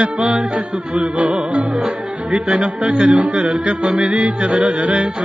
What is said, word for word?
Esparce su fulgor y trae nostalgia de un querer que fue mi dicha, de la yerencia